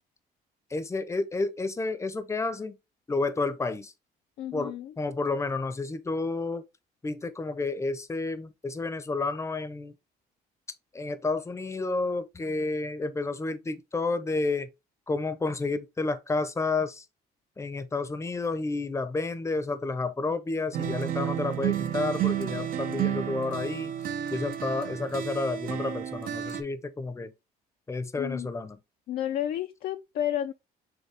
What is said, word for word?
ese, e- e- ese, eso que hace, lo ve todo el país. Por, Ujú. como por lo menos, no sé si tú viste como que ese, ese venezolano en, en Estados Unidos que empezó a subir TikTok de cómo conseguirte las casas en Estados Unidos y las vende, o sea, te las apropias y ya el Estado no te la puede quitar porque ya estás viviendo tú ahora ahí. Y esa, está, esa casa era de alguna otra persona. No sé si viste como que ese Mm, venezolano. No lo he visto, pero